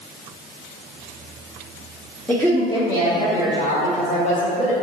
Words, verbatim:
They couldn't get me a editor job because I wasn't good at